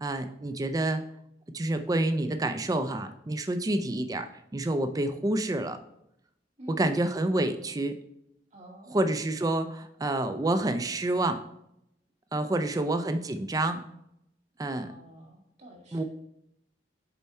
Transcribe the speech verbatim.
呃，你觉得就是关于你的感受哈，你说具体一点儿，你说我被忽视了，我感觉很委屈，或者是说，呃，我很失望，呃，或者是我很紧张，呃，我